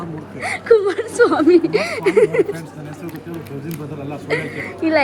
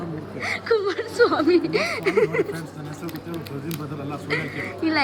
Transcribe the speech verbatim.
ಕುಮಾರಸ್ವಾಮಿ ಇಲ್ಲ